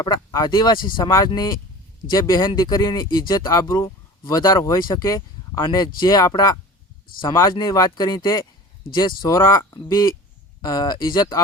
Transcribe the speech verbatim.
આપણા આદિવાસી સમાજની જે બહેન દીકરીઓની ઇજ્જત આબરૂ વધારે હોઈ શકે અને જે આપણા સમાજની વાત કરી તે જે સોરા બી ઇજ્જત